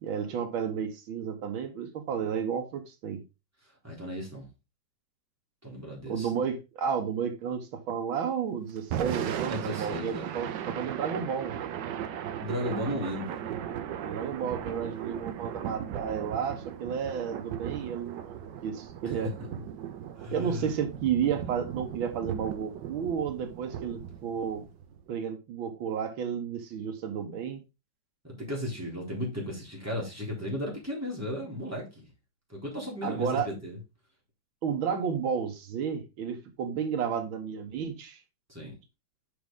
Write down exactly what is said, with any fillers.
E aí ele tinha uma pele meio cinza também, por isso que eu falei, ela é igual ao Frankenstein. Ah, então não é esse não. Tô lembrado O desse. do Moi... Ah, o do Moicano que você tá falando lá é o dezesseis, É não? Eu tô dezesseis. falando tô falando do Dragon Ball. Dragon Ball não lembro. Dragon Ball, que o Red Ribbon manda matar ele lá, só que ele é do bem e ele não quis. Ele é... Eu não sei se ele queria fa... não queria fazer mal ao Goku, ou depois que ele ficou brigando com o Goku lá, que ele decidiu ser do bem. Eu tenho que assistir, não tem muito tempo que assistir. Cara, eu assisti aquele trem quando eu era pequeno mesmo, eu era moleque. Foi quando eu sou a primeira vez no Agora, S B T. o Dragon Ball Z, ele ficou bem gravado na minha mente, Sim.